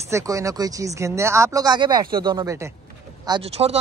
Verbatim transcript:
से कोई ना कोई चीज गिनने। आप लोग आगे बैठ जाओ दोनों बेटे, आज छोड़ दो।